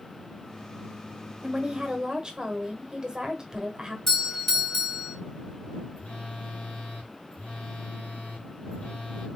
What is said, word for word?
And when he had a large following, he desired to put up a happy...